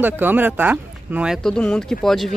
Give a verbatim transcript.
da câmera, tá? Não é todo mundo que pode vir